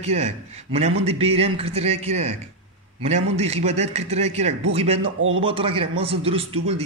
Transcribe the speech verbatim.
kerak. Mana bunday bayram kiritirak kerak. Mana bunday ibodat kiritirak kerak. Bu ibodatni olib o'tira kerak. Mana durust tugul